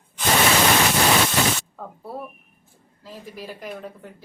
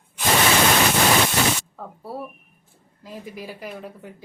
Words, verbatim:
పప్పు నేతి బీరకాయ ఉడకపెట్టి